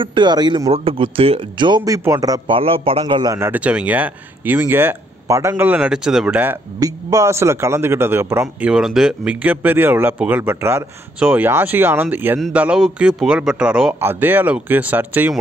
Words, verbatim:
திருட்டு அறையில் முரட்டுக்குத்து, ஜோம்பி போன்ற பல படங்களில் நடித்தவங்க. இவங்க படங்களில் நடித்ததை விட பிக் பாஸில் கலந்துக்கிட்டதுக்கப்புறம் இவர் வந்து மிகப்பெரிய அளவில் புகழ் பெற்றார். ஸோ யாஷிகா ஆனந்த் எந்த அளவுக்கு புகழ் பெற்றாரோ அதே அளவுக்கு சர்ச்சையும்